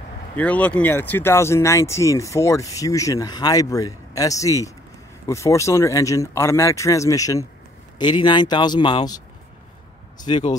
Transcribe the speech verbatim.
You're looking at a two thousand nineteen Ford Fusion Hybrid S E with four-cylinder engine, automatic transmission, eighty-nine thousand miles. This vehicle is